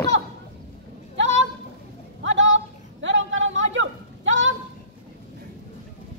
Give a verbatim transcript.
Stop. Jalan. Hadap. Dorong kanan maju. Jalan.